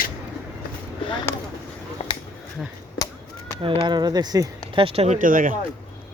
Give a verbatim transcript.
আর ওরা দেখছি ঠাসটা হিটটা জায়গা